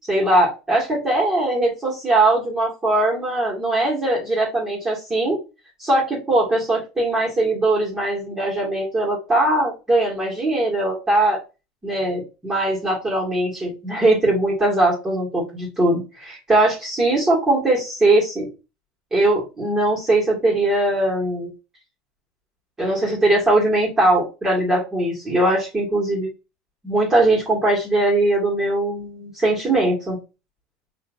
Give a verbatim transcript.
sei lá, eu acho que até rede social, de uma forma, não é di- diretamente assim, só que, pô, a pessoa que tem mais seguidores, mais engajamento, ela tá ganhando mais dinheiro, ela tá, né, mais naturalmente, entre muitas aspas, no topo de tudo. Então, eu acho que se isso acontecesse, eu não sei se eu teria, eu não sei se eu teria saúde mental para lidar com isso. E eu acho que, inclusive, muita gente compartilharia do meu sentimento.